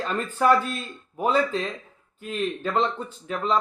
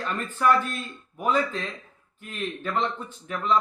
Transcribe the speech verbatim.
अमित शाह जी बोले थे कि डेवलप कुछ डेवलप